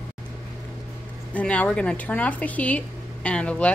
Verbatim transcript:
And now we're going to turn off the heat and let